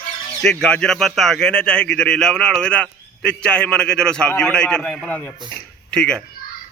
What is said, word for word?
ਤੇ ਗਾਜਰ ਆਪਾਂ ਤਾਂ ਕਹਿੰਦੇ ਚਾਹੇ ਗਜਰੇਲਾ ਬਣਾ ਲਓ ਇਹਦਾ ਤੇ ਚਾਹੇ ਮੰਨ ਕੇ ਚਲੋ ਸਬਜ਼ੀ ਬਣਾਈ ਚਲੋ ਠੀਕ ਹੈ।